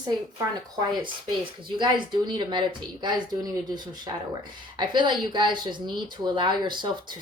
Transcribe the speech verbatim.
say find a quiet space, because you guys do need to meditate. You guys do need to do some shadow work. I feel like you guys just need to allow yourself to